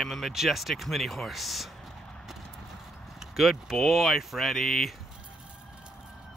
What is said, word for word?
I'm a majestic mini horse. Good boy, Freddy.